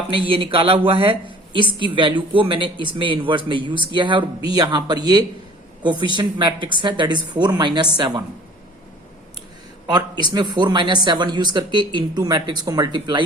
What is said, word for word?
आपने ये निकाला हुआ है, इसकी वैल्यू को मैंने इसमें इनवर्स में यूज किया है और बी यहां पर ये कोफिशिएंट मैट्रिक्स है, that is four minus seven, और इसमें फोर माइनस सेवन यूज करके इनटू मैट्रिक्स को मल्टीप्लाई